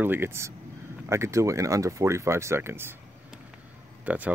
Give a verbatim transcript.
It's, I could do it in under forty-five seconds. That's how